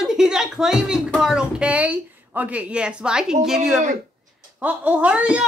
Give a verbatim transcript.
need that claiming card, okay? Okay, yes, but I can oh, give you every... Oh, oh, hurry